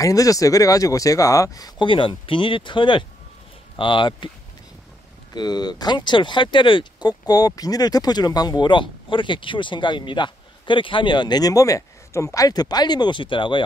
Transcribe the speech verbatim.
많이 늦었어요. 그래가지고 제가 거기는 비닐 턴을 아, 비, 그 강철 활대를 꽂고 비닐을 덮어주는 방법으로 그렇게 키울 생각입니다. 그렇게 하면 내년 봄에 좀 빨리 더 빨리 먹을 수 있더라고요.